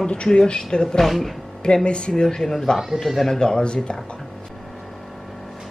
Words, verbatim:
Onda ću još da ga premesim još jedno dva puta da nadolazi tako.